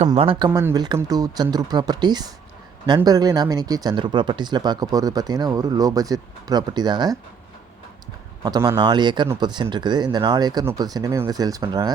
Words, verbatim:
வணக்கம் வணக்கம் and welcome to Chandru properties. நண்பர்களே, நாம் இன்றைக்கி சந்துரு ப்ராப்பர்ட்டிஸில் பார்க்க போகிறது பார்த்திங்கன்னா ஒரு லோ பட்ஜெட் ப்ராப்பர்ட்டி தாங்க. மொத்தமாக நாலு ஏக்கர் முப்பது சென்ட் இருக்குது. இந்த நாலு ஏக்கர் முப்பது சென்ட்டுமே இவங்க சேல்ஸ் பண்ணுறாங்க.